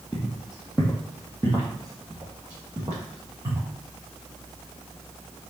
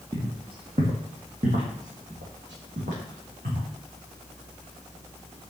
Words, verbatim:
(no speech)